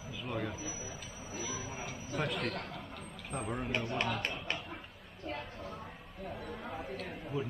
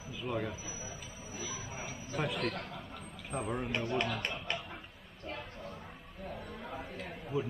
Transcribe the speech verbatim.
There's like a plastic cover and a wooden, wooden